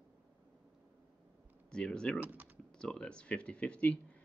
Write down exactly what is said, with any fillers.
zero zero, so that's fifty fifty.